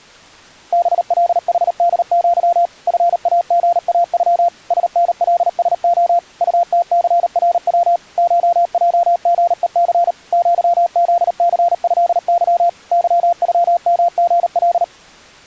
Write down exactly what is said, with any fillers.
(no speech)